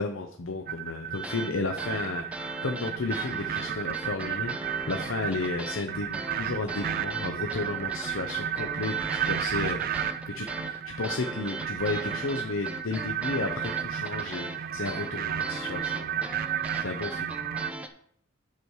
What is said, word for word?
vraiment bon comme, comme film. Et la fin, comme dans tous les films de Christopher Nolan, la fin, elle est, c'est un dé, toujours un dénouement, un retournement de situation complet. Tu pensais, que tu, tu pensais que tu voyais quelque chose, mais dès le début, et après tout change. Et c'est un retournement de situation. C'est un bon film.